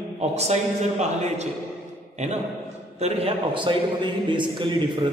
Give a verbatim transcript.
oxide जर पाहिले याचे है ना, तर ह्या ऑक्साईडमध्येही बेसिकली डिफरन्स